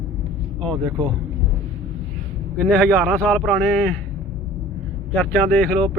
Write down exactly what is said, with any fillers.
ਆਹ ਦੇਖੋ ਕਿੰਨੇ ਹਜ਼ਾਰਾਂ ਸਾਲ ਪੁਰਾਣੇ ਚਰਚਾਂ ਦੇਖ ਲਓ।